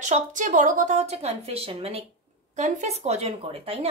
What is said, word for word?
সবচেয়ে বড় কথা হচ্ছে কনফেশন, মানে কনফেস কজন করে, তাই না?